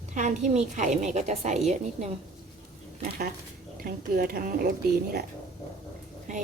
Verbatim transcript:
ทานที่มีไข่แม่ก็จะใส่เยอะนิดนึงนะคะทั้งเกลือทั้งรสดีนี่แหละให้